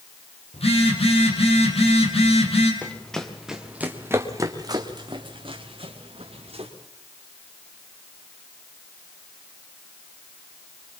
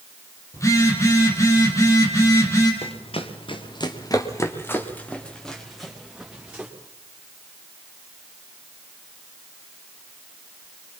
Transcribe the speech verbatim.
(no speech)